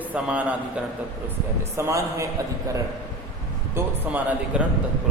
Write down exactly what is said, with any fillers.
समानाधिकरण तत्पुरुष कहते हैं। समान है अधिकरण तो समानाधिकरण तत्पुरुष।